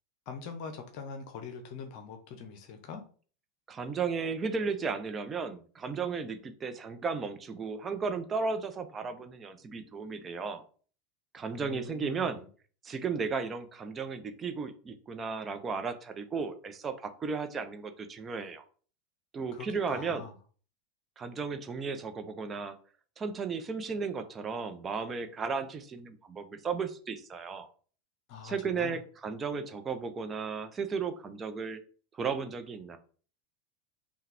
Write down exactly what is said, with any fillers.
감정과 적당한 거리를 두는 방법도 좀 있을까? 감정에 휘둘리지 않으려면 감정을 느낄 때 잠깐 멈추고 한 걸음 떨어져서 바라보는 연습이 도움이 돼요. 감정이 생기면 음, 지금 내가 이런 감정을 느끼고 있구나라고 알아차리고 애써 바꾸려 하지 않는 것도 중요해요. 또 필요하면 그렇겠다. 감정을 종이에 적어보거나 천천히 숨 쉬는 것처럼 마음을 가라앉힐 수 있는 방법을 써볼 수도 있어요. 아, 정말? 최근에 감정을 적어보거나 스스로 감정을 돌아본 적이 있나?